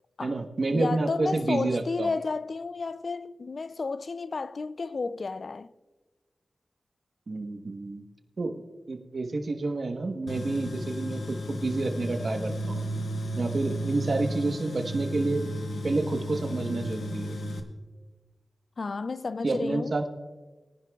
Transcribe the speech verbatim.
है ना? मैं भी या अपने आप तो को मैं ऐसे बिज़ी सोचती रखता रह हूँ। जाती हूँ या फिर मैं सोच ही नहीं पाती हूँ कि हो क्या रहा है। हुँ, हुँ। तो ए ऐसी चीज़ों में है ना, मैं भी जैसे कि मैं खुद को बिज़ी रखने का ट्राई करता हूँ, या फिर इन सारी चीज़ों से बचने के लिए पहले खुद को समझना ज़रूरी है, हाँ, मैं कि समझ रही अपने हूँ। साथ